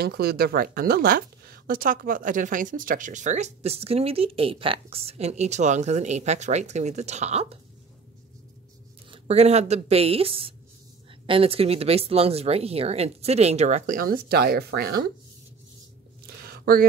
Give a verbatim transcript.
include the right and the left. Let's talk about identifying some structures first. This is going to be the apex, and each lung has an apex, right? It's going to be the top. We're going to have the base, and it's going to be the base of the lungs is right here, and it's sitting directly on this diaphragm. We're going